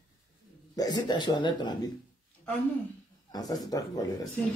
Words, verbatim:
Ben, c'est un choix net, ton ami. Ah non. Ah, ça, c'est toi qui vas le rester.